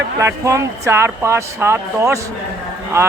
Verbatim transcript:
platform চার পাঁচ সাত দশ